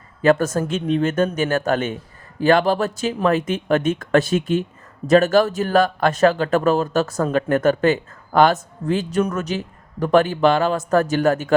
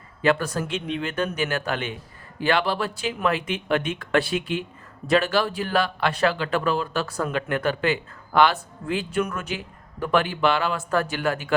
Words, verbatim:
याप्रसंगी निवेदन देण्यात आले। याबाबतची माहिती अधिक अशी की जळगाव जिल्हा आशा गटप्रवर्तक संघटनेतर्फे आज वीस जून रोजी दुपारी बारा वाजता जिल्हाधिकारी